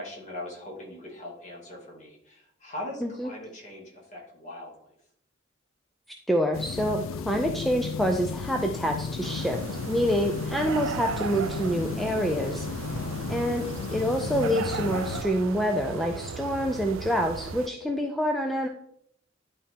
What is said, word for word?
Question that I was hoping you could help answer for me. How does Mhm. climate change affect wildlife? Sure. So climate change causes habitats to shift, meaning animals have to move to new areas. And it also leads to more extreme weather, like storms and droughts, which can be hard on animals.